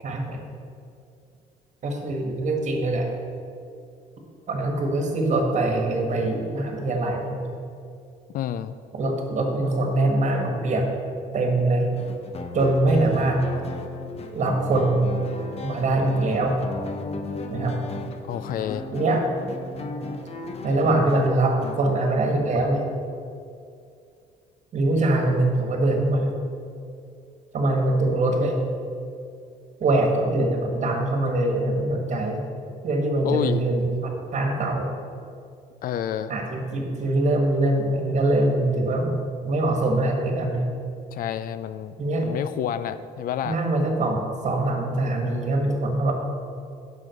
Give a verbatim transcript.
ใช่ๆก็คือเรื่องจริงเลยแหละตอนนั้นกูก็ขึ้นรถไปเออไปมหาวิทยาลัยอืมรถรถมันคนแน่นมากเปียกเต็มเลยจนไม่สามารถรับคนมาได้อีกแล้วนะครับโอเคเนี่ยในระหว่างที่เรารับคนมาไม่ได้อีกแล้วเนี่ยมีผู้ชายคนหนึ่งเขาก็เดินเข้ามาเข้ามาในประตูรถเลยแหวกคนอื่นแบบดำเข้ามาเลยไม่สนใจเพื่อนที่มันจะอุ้ยเดินข้างเสาเอออ่าทีทีทีนี้เริ่มเริ่มก็เลยถือว่าไม่เหมาะสมอะไรเลยแบบนี้ใช่ใช่มันทีเนี้ยมันไม่ควรอ่ะเห็นปะล่ะนั่งมาสักสองสองสามสถานีก็มีคนเขาแบบ